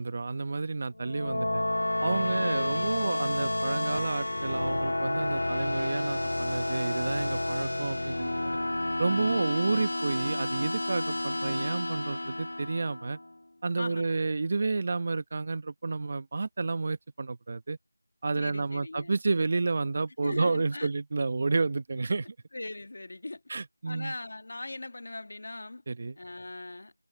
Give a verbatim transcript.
வந்துரும். அந்த மாதிரி நான் தள்ளி வந்துட்டேன். அவங்க ரொம்பவும் அந்த பழங்கால ஆட்கள். அவங்களுக்கு வந்து அந்த தலைமுறையா நாங்க பண்ணது. இதுதான் எங்க பழக்கம் அப்படிங்கிறதுல ரொம்பவும் ஊறி போயி, அது எதுக்காக பண்றோம்? ஏன் பண்றோன்றது தெரியாம, அந்த ஒரு ஆஹா. இதுவே இல்லாம இருக்காங்கன்றப்போ, நம்ம மாத்தலாம் முயற்சி பண்ணக்கூடாது. அதுல சரி, நம்ம சரிங்க. தப்பிச்சு வெளில வந்தா போதும் அப்படின்னு சொல்லிட்டு நான் ஓடி வந்துட்டேங்க. சரி, சரிங்க. ஆனா ம். நான் என்ன பண்ணுவேன் அப்படின்னா, சரி. ஆ